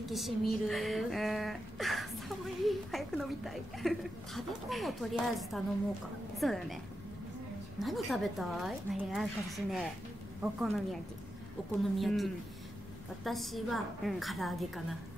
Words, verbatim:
きしみる。うん、寒い。早く飲みたい。食べ物とりあえず頼もうか。そうだね。何食べたい？マリア、私ね、お好み焼き。お好み焼き。うん、私は唐揚げかな。